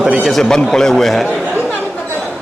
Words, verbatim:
तरीके से बंद पड़े हुए हैं।